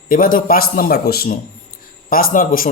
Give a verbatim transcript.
এবার তো পাঁচ নম্বর প্রশ্ন পাঁচ নম্বর প্রশ্ন